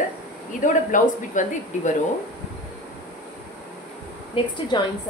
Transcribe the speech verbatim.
இதோட blouse bit வந்து இப்படி வரும். Next joints